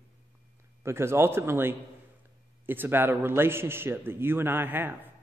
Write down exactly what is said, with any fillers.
Because ultimately, it's about a relationship that you and I have.